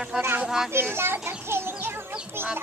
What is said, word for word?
अठारह उठा के